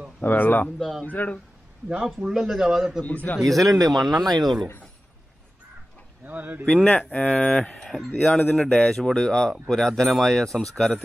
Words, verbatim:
വെള്ളം ഞാൻ ഫുള്ളല്ലേ ഡീസലുണ്ട്, മണ്ണെണ്ണ അതിനുള്ളൂ. പിന്നെ ഇതാണ് ഇതിന്റെ ഡാഷ്ബോർഡ്. ആ പുരാതനമായ സംസ്കാരത്തിൽ